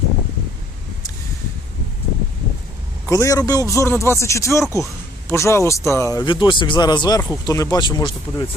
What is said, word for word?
Коли я робив обзор на двадцять четвірку, пожалуйста, відосик зараз зверху, хто не бачив, можете подивитися.